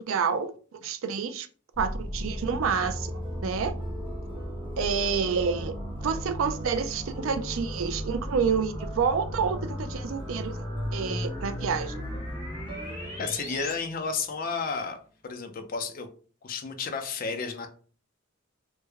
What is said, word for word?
Portugal uns três, quatro dias no máximo, né? É, você considera esses trinta dias incluindo ida e volta ou trinta dias inteiros é, na viagem? É, seria em relação a, por exemplo, eu posso, eu costumo tirar férias na